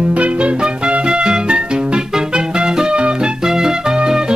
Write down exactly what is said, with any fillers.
(no speech)